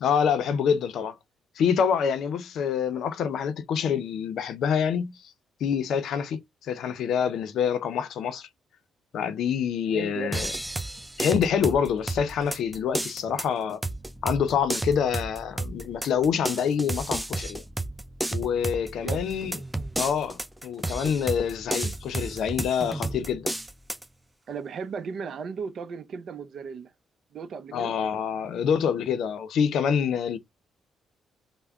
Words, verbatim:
اه لا بحبه جدا طبعا. في طبعا يعني بص، آه، من اكتر محلات الكشري اللي بحبها يعني في سيد حنفي. سيد حنفي ده بالنسبه لي رقم واحد في مصر. بعديه هند يعني. آه، هند حلو برضه، بس سيد حنفي دلوقتي الصراحه عنده طعم كده ما تلاقوش عند اي مطعم كشري يعني. وكمان اه وكمان آه، الزعيم، كشري الزعيم ده خطير جدا. انا بحب اجيب من عنده طاجن كبده موتزاريلا. دقته قبل كده. اه دقته قبل كده. وفي كمان